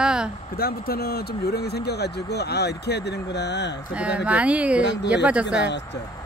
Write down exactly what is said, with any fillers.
아. 그 다음부터는 좀 요령이 생겨가지고 아 이렇게 해야 되는구나. 그래서 네, 많이 예뻐졌어요.